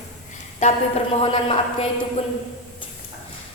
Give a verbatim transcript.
Tapi permohonan maafnya itu pun